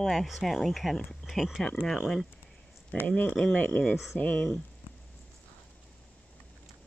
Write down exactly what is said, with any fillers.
I accidentally picked up that one, but I think they might be the same.